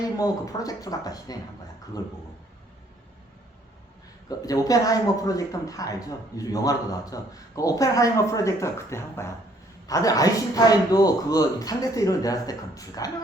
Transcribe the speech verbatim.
하이머 그 프로젝트를 갖다 실행한 거야. 그걸 보고. 그 이제 오펜하이머 프로젝트는 다 알죠? 요즘 영화로도 나왔죠? 그 오펜하이머 프로젝트가 그때 한 거야. 다들 아인슈타인도 그거 삼 대 스 이론을 내놨을 때 그건 불가능한